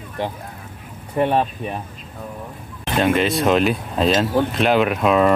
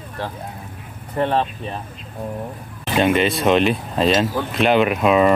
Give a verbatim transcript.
Ito. Tilapia. Oh. Yan guys, holy. Ayan. Flower horn.